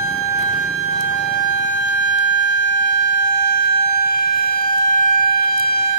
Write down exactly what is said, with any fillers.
(no speech)